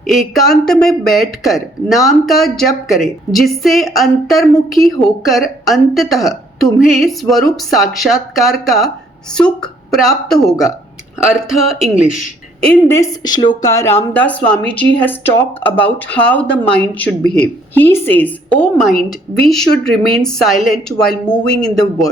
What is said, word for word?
एकांत में बैठकर नाम का जप करें, जिससे अंतर्मुखी होकर अंततः तुम्हें स्वरूप साक्षात्कार का सुख प्राप्त होगा। अर्थ English. In this shloka, Ramdas Swamiji has talked about how the mind should behave. He says, "O mind, we should remain silent while moving in the world.